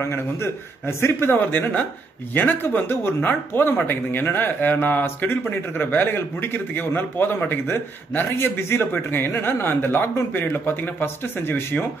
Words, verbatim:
எனக்கு வந்து சிரிப்பு தான் வருது. என்னன்னா எனக்கு வந்து ஒரு நாள் போத மாட்டேங்குதுங்க. என்னன்னா நான் ஸ்கெடியூல் பண்ணிட்டு இருக்கிற வேலைகள் முடிக்கிறதுக்கே ஒரு நாள் போத மாட்டேங்குது. நிறைய பிஸியில போயிட்டு இருக்கேன். என்னன்னா நான் இந்த லாக்டவுன் பீரியட்ல பாத்தீங்கன்னா ஃபர்ஸ்ட் செஞ்ச விஷயம்